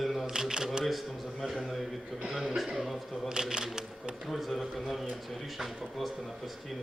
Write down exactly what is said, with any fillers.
З товариством з обмеженою відповідальністю «Нафтогазрегіон». Контроль за виконанням цього рішення покласти на постійну